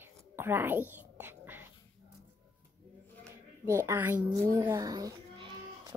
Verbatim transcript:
cried. Để ai như rồi.